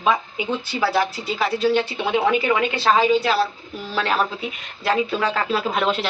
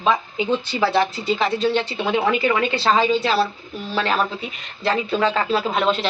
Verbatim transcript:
বা এগোচ্ছি বা যাচ্ছি, যে কাজের জন্য যাচ্ছি, তোমাদের অনেকের অনেকের সাহায্য রয়েছে আমার মানে আমার প্রতি। জানি তোমরা কাকিমাকে ভালোবাসো,